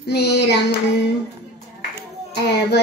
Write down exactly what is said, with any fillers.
मेरा मन